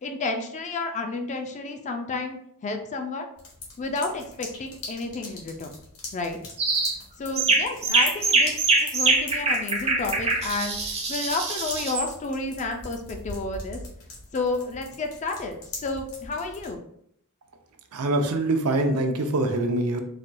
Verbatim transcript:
intentionally or unintentionally sometimes help someone without expecting anything in return, right? So, yes, I think this is going to be an amazing topic, and we'll love to know your stories and perspective over this. So, let's get started. So, how are you? I'm absolutely fine. Thank you for having me here.